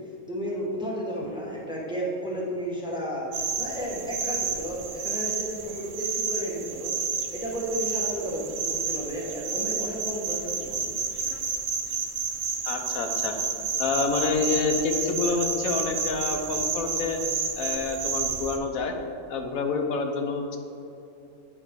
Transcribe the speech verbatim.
তুমি কোথাও যেতে হবে না, একটা গ্যাপ করলে তুমি সারা একটা কাজ করো, এখানে এটা করে তুমি সারা করতে পারবে, অনেক অনেক কম করতে পারবে। আচ্ছা আচ্ছা, মানে ট্যাক্সিগুলো হচ্ছে অনেক কম খরচে তোমার ঘোরানো যায়, ঘোরাঘুরি করার জন্য